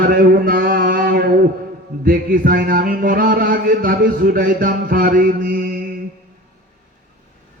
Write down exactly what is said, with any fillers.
দেখি চাই না আমি মরার আগে দাবি ছুটাইতাম পারিনি।